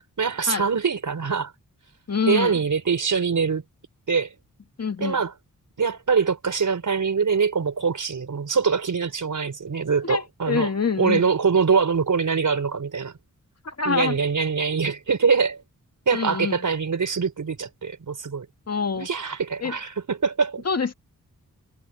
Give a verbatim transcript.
まあ、やっぱはい。寒いから、う部屋にん。入れて一緒に寝るって。うん、うで、まん。あ、やっぱりどっかしらのタイミングで猫も好奇心で、もう外が気になってしょうがないんですよね、ずっと。あの、うん、うん、うん。俺のこのドアの向こうに何があるのかみたいな。にゃんにゃんにゃんにゃん言ってて、で、やっぱ開けうん、うん。たタイミングでスルって出ちゃって、もうすごい、うおー。やーみたいな。え、どうです